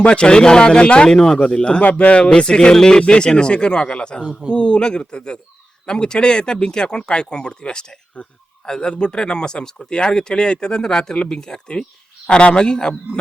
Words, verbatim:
ತುಂಬಾ ಚಳಿನೂ ಆಗಲ್ಲ, ಚಳಿನೂ ಆಗೋದಿಲ್ಲ, ತುಂಬಾ ಬೇಸಿಗೆಯಲ್ಲಿ ಬೇಸಿಗೆ ಸೆಕೆನೂ ಆಗಲ್ಲ ಸರ್. ಕೂಲ್ ಆಗಿರ್ತದೆ ಅದು. ನಮ್ಗೆ ಚಳಿ ಆಯ್ತಾ ಬೆಂಕಿ ಹಾಕೊಂಡು ಕಾಯ್ಕೊಂಡ್ಬಿಡ್ತೀವಿ ಅಷ್ಟೇ. ಅದು ಅದು ಬಿಟ್ರೆ ನಮ್ಮ ಸಂಸ್ಕೃತಿ. ಯಾರಿಗೆ ಚಳಿ ಆಯ್ತದ ಅಂದ್ರೆ ರಾತ್ರಿ ಎಲ್ಲ ಬೆಂಕಿ ಹಾಕ್ತಿವಿ, ಆರಾಮಾಗಿ